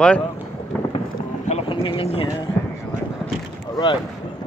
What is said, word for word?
What? California in here. All right.